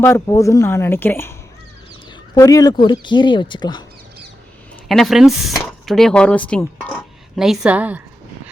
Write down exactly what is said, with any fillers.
சாம்பார் போதும்னு நான் நினைக்கிறேன். பொரியலுக்கு ஒரு கீரையை வச்சுக்கலாம். என்ன ஃப்ரெண்ட்ஸ், டுடே ஹார்வெஸ்டிங் நைஸா?